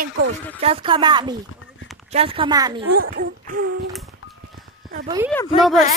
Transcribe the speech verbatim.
ankles. Just come at me. Just come at me. No, but you didn't break no, but